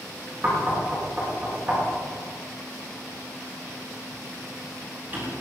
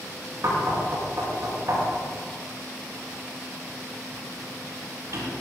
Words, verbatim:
(no speech)